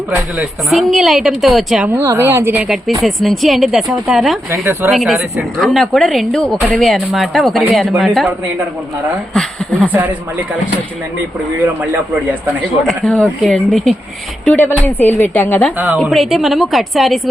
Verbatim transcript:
single item తో వచ్చాము Abhaya Anjaneya cut pieces నుంచి అండ్ దశావతార అన్న కూడా రెండు ఒకరివే అనమాట ఒకరివే అనమాట ఓకే అండి టూ డబల్ నైన్ సేల్ పెట్టాం కదా ఇప్పుడైతే మనము కట్ సారీస్